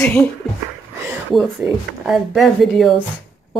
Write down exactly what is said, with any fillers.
We'll see. I have bad videos.